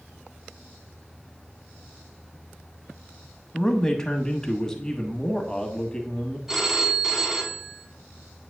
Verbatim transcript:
The room they turned into was even more odd-looking than the...